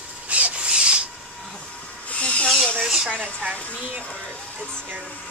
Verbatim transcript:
You can tell whether it's trying to attack me or it's scared of me.